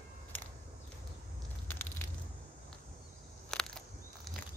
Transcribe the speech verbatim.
(no speech)